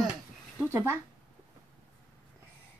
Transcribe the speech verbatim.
嘟嘴巴。